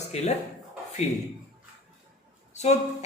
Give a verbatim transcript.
scalar field. So